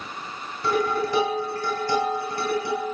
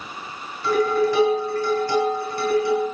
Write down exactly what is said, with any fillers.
(no speech)